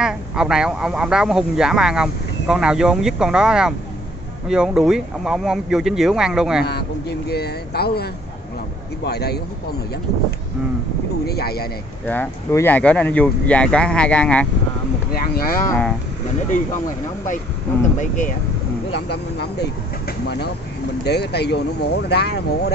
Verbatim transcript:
Ông này ông ông, ông đó ông hùng dã man không? Con nào vô ông dứt con đó thấy không? Ông vô ông đuổi, ông ông ông vô chính giữa ông ăn luôn rồi. À, con chim kia tối á, cái bòi đây có con nào dám hút. Ừ. Cái đuôi nó dài dài này. Dạ, đuôi dài cỡ này nó dù dài cả hai gang hả? À, một gang vậy á. À. Mà nó đi không rồi nó không bay, nó ừ. tầm bay kia. Ừ. Nó lắm lắm nó lắm đi. Mà nó mình để cái tay vô nó mổ nó đá nó mổ